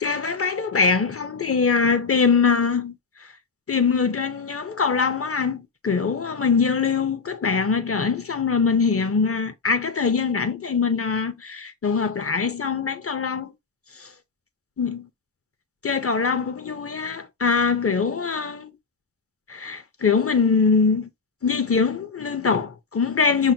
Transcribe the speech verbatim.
Chơi với mấy đứa bạn không thì uh, tìm uh, tìm người trên nhóm cầu lông á anh, kiểu uh, mình giao lưu kết bạn ở trển, xong rồi mình hẹn uh, ai có thời gian rảnh thì mình uh, tụ họp lại xong đánh cầu lông. Chơi cầu lông cũng vui á, à, kiểu uh, kiểu mình di chuyển liên tục cũng rem như